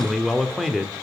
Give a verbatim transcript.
well acquainted